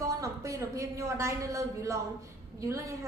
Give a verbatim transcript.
con nằm pi rồi viêm nhô đai nơi lâu dữ lòng dữ lên